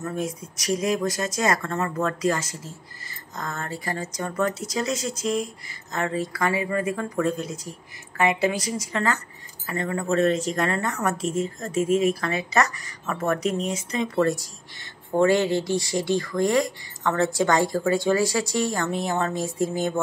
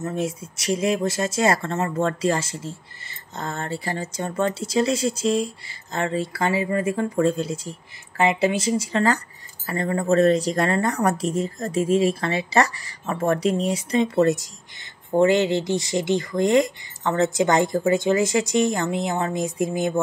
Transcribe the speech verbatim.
আমার মেয়েদের ছেলে বসে আছে, এখন আমার বর্দি আসেনি। আর এখানে হচ্ছে আমার বর্দি চলে এসেছে। আর ওই কানের গুঁড়ো দেখুন পরে ফেলেছি, কানেরটা মিশিং ছিল না, কানের গুঁড়ো পরে ফেলেছি। কেন না আমার দিদির দিদির এই কানেরটা আমার বর্দি নিয়ে এসতে আমি পরেছি। পরে রেডি শেডি হয়ে আমরা হচ্ছে বাইকে করে চলে এসেছি, আমি আমার মেজদির মেয়ে